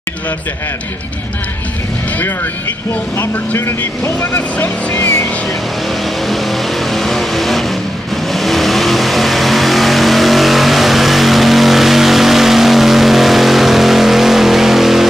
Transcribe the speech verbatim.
We'd love to have you. We are an equal opportunity pulling association.